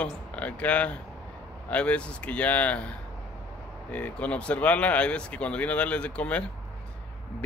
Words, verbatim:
Acá hay veces que ya eh, con observarla, hay veces que cuando viene a darles de comer